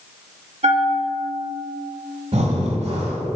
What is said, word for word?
(no speech)